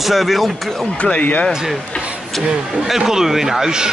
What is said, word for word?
weer omkleden. En konden we weer naar huis.